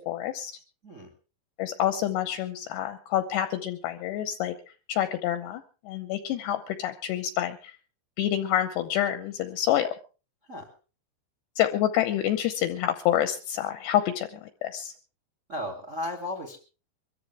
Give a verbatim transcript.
forest. Hmm. There's also mushrooms uh, called pathogen fighters like trichoderma, and they can help protect trees by beating harmful germs in the soil. Huh. So, what got you interested in how forests uh, help each other like this? Oh, I've always